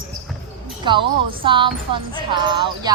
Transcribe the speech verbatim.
九號三分炒。